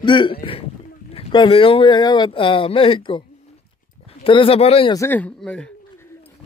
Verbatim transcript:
Cuando yo fui allá a México, Teresa Pareño, sí. Me,